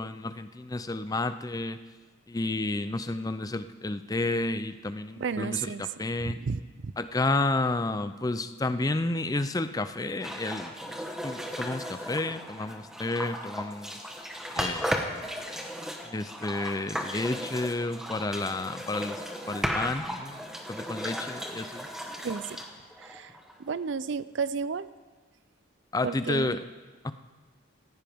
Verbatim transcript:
en Argentina es el mate y no sé en dónde es el, el té y también en Bueno, Colombia es el sí, sí. café. Acá, pues también es el café. El, tomamos café, tomamos té, tomamos este, leche para, la, para, los, para el pan, ¿no? Café con leche y así. Sí, sí. Bueno, sí, casi igual, A ti te... porque